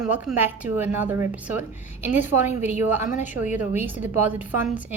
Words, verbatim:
Welcome back to another episode. In this following video, I'm going to show you the ways to deposit funds